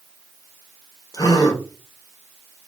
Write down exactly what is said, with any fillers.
(no speech)